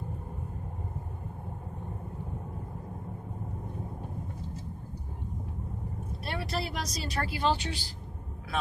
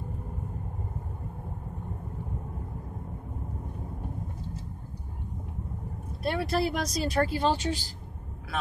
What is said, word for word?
Did I ever tell you about seeing turkey vultures?